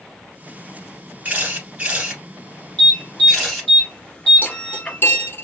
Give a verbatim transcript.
(no speech)